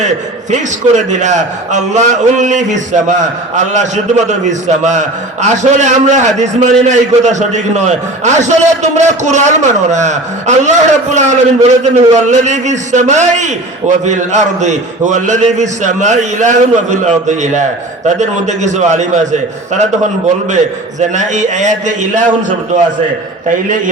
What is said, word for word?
Fix করে দিলা আল্লাহ উনলি ফিস সামা, আল্লাহ শুধুমাত্র ফিস সামা। আসলে আমরা হাদিস মানি না, এই কথা সঠিক নয়। আসলে তোমরা কুরআন মানো না। আল্লাহ রাব্বুল আলামিন বলেছেন হুয়াল্লাযী ফিস সামাই ওয়া ফিল আরদি, হুয়াল্লাযী ফিস সামাই ইলাহুন ওয়া ফিল আরদি ইলাহ। তাদের মধ্যে কিছু আলিম আছে, তারা তখন বলবে যে না এই আয়াতে ইলাহুন শব্দ আছে, তাইলে